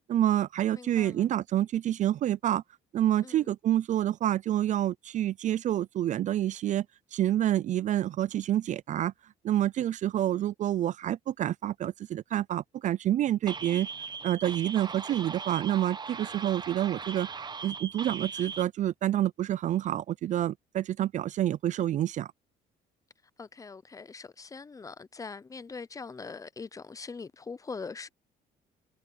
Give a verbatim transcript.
那么还要明白了。去领导层去进行汇报。那么这个嗯。工作的话，就要去接受组员的一些询问、疑问和进行解答。那么这个时候，如果我还不敢发表自己的看法，不敢去面对别人，呃，的疑问和质疑的话，那么这个时候我觉得我这个，嗯，组长的职责就是担当得不是很好，我觉得在职场表现也会受影响。OK OK，首先呢，在面对这样的一种心理突破的时